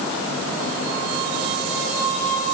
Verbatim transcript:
(no speech)